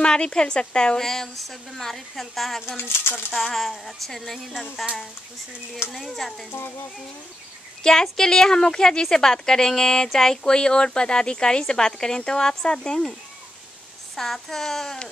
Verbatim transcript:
बीमारी फैल सकता है, और है उससे बीमारी फैलता है, गंद पड़ता है, अच्छे नहीं लगता है, इसलिए नहीं जाते हैं। क्या इसके लिए हम मुखिया जी से बात करेंगे, चाहे कोई और पदाधिकारी से बात करें, तो आप साथ देंगे? साथ